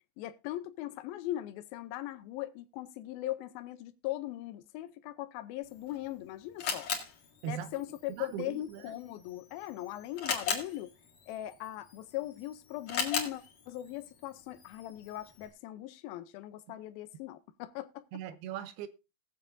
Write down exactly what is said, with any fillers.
E é tanto pensar imagina amiga, você andar na rua e conseguir ler o pensamento de todo mundo, você ia ficar com a cabeça doendo, imagina só. Deve ser um Exatamente, que superpoder barulho, né? incômodo. É, não, além do barulho, eh, a você ouvir os problemas, ouvir as situações ai amiga, eu acho que deve ser angustiante, eu não gostaria desse não. É, eu acho que